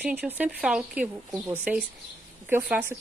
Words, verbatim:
Gente, eu sempre falo que com vocês o que eu faço aqui.